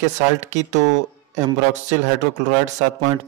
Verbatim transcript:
के साल्ट की तो एम्ब्रोक्सिल हाइड्रोक्लोराइड सात पॉइंट